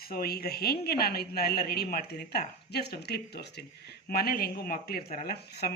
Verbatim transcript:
So ಈಗ ಹೇಗೆ ನಾನು ಇದನ್ನ ಎಲ್ಲ ರೆಡಿ ಮಾಡ್ತೀನಿ ಅಂತ ಜಸ್ಟ್ ಒಂದು ಕ್ಲಿಪ್ ತೋರಿಸ್ತೀನಿ. ಮನೇಲಿ ಹೆಂಗೂ ಮಕ್ಳು ಇರ್ತಾರಲ್ಲ, ಸಮ್